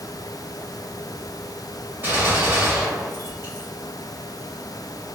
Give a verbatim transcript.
(no speech)